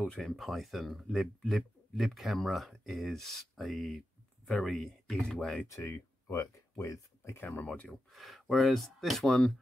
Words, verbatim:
talk to it in Python. Lib, lib, libcamera is a very easy way to work with a camera module, whereas this one